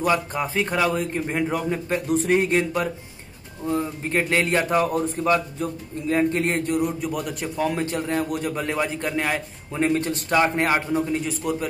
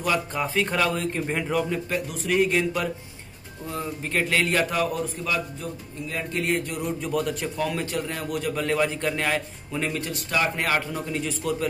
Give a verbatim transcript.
शुरुआत काफी खराब हुई कि वेन ड्रॉप ने दूसरी ही गेंद पर विकेट ले लिया था और उसके बाद जो इंग्लैंड के लिए जो रूट जो बहुत अच्छे फॉर्म में चल रहे हैं वो जब बल्लेबाजी करने आए उन्हें मिचेल स्टार्क ने आठ रनों के निजी स्कोर पर